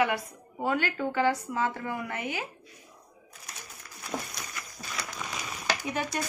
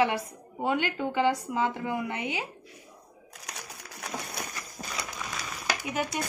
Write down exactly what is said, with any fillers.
Colours, only two colours మాత్రమే ఉన్నాయి. ఇది వచ్చేసి